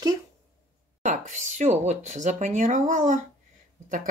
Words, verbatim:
Так, все, вот запанировала. Вот такая